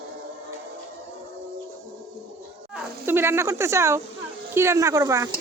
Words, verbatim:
তুমি রান্না করতে চাও? কি রান্না করবা?